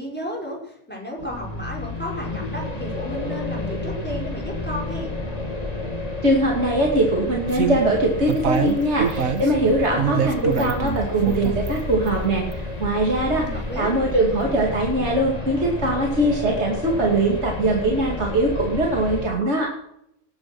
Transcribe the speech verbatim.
Ghi nhớ nữa, mà nếu con học mãi vẫn khó hòa nhập đó thì phụ huynh nên làm gì trước tiên để mà giúp con hen? Trường hợp này á, thì phụ huynh nên trao đổi trực tiếp với giáo viên nha, để mà hiểu rõ khó khăn của con á, và cùng tìm giải pháp phù hợp nè. Ngoài ra đó, tạo môi trường hỗ trợ tại nhà luôn, khuyến khích con á, chia sẻ cảm xúc và luyện tập dần kỹ năng còn yếu cũng rất là quan trọng đó.